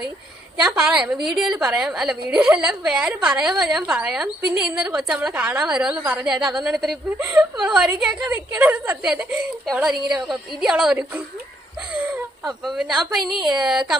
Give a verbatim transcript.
ഞാൻ പറയാം, വീഡിയോയിൽ പറയാം, അല്ല വീഡിയോയിലല്ല പേര് പറയാമോ ഞാൻ പറയാം. പിന്നെ ഇന്നൊരു കൊച്ചു നമ്മളെ കാണാൻ വരുമെന്ന് പറഞ്ഞാൽ അതൊന്നാണ് ഇത്രയും ഒരുക്കൊക്കെ നിൽക്കണത്. സത്യമായിട്ട് എവിടെ ഒരുങ്ങില്ല, ഇനി അവളെ ഒരുക്കും. അപ്പൊ പിന്നെ അപ്പൊ ഇനി